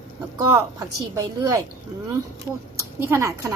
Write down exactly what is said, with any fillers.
แล้วก็ผักชีใบเลื่อยอืมนี่ขนาดขนาด